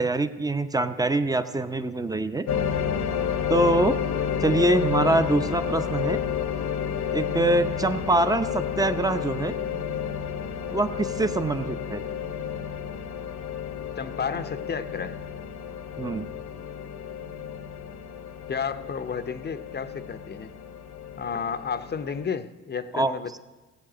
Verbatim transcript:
तैयारी किए हैं, जानकारी भी आपसे हमें भी मिल रही है। तो चलिए, हमारा दूसरा प्रश्न है, एक चंपारण सत्याग्रह जो है वह किससे संबंधित है? चंपारण सत्याग्रह, हम्म क्या आप वह देंगे, क्या उसे कहते हैं, ऑप्शन देंगे या फिर मैं बता...